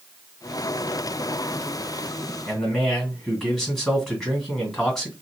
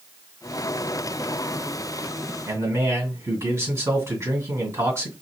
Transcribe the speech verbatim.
And the man who gives himself to drinking intoxic-